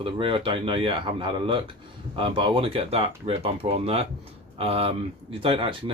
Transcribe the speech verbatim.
For the rear, I don't know yet, I haven't had a look, um, but I want to get that rear bumper on there. Um, you don't actually